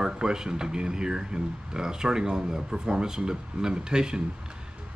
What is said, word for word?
Our questions again here, and uh, starting on the performance and limitation